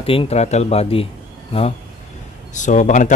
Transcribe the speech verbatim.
ating throttle body, no? So baka